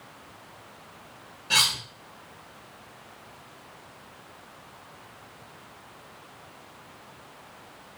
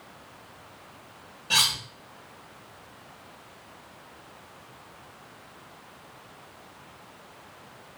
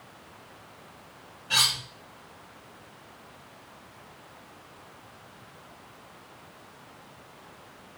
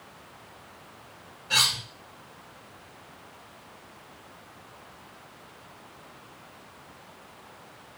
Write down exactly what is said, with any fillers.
(no speech)